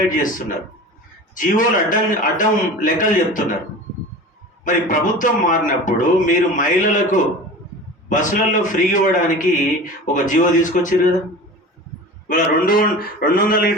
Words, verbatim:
చేస్తున్నారు, జీవోలు అడ్డం అడ్డం లెక్కలు చెప్తున్నారు. మరి ప్రభుత్వం మారినప్పుడు మీరు మహిళలకు బస్సులలో ఫ్రీ ఇవ్వడానికి ఒక జీవో తీసుకొచ్చారు కదా. ఇవాళ రెండు రెండు వందల